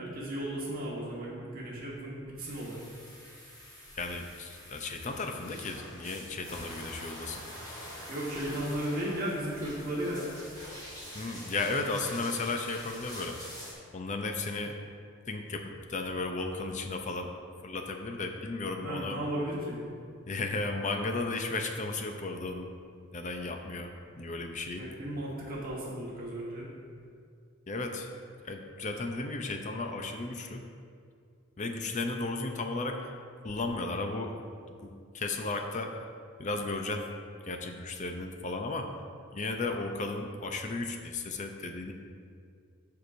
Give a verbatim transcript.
Herkesi yollasın abi o zaman güneşe bitsin olay. Yani, yani şeytan tarafında ki niye şeytanları güneşe yollasın? Yok şeytanları değil ya bizim çocukları ya. Hmm, ya evet aslında mesela şey yapabilir böyle. Onların hepsini think yapıp bir tane böyle volkan içine falan fırlatabilir de bilmiyorum evet, onu. Ne olabilir ki? Mangada da hiçbir açıklaması yok orada. Neden yapmıyor? Niye öyle bir şey? Bir mantık hatası bulduk az önce. Evet. Zaten dediğim gibi şeytanlar aşırı güçlü. Ve güçlerini doğru düzgün tam olarak kullanmıyorlar. Ha bu, bu Castle Ark'ta biraz göreceksin gerçek güçlerini falan ama yine de o kadın aşırı güçlü istese dediğini